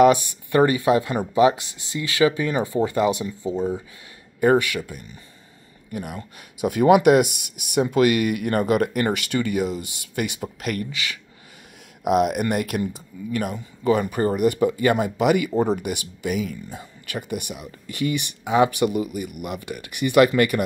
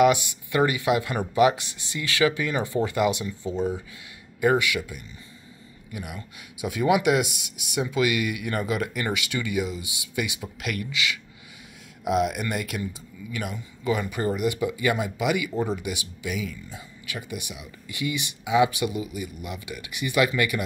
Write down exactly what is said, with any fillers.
Costs thirty-five hundred bucks sea shipping or four thousand for air shipping. You know, so if you want this, simply, you know, go to Inner Studios Facebook page, uh, and they can, you know, go ahead and pre-order this. But yeah, my buddy ordered this Bane. Check this out. He's absolutely loved it. He's like making a